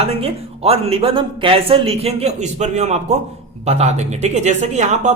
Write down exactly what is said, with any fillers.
जानेंगे और निबंध हम कैसे लिखेंगे इस पर भी हम आपको बता देंगे। ठीक है, जैसे कि यहाँ पर